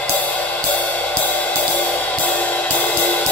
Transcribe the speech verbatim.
(no speech)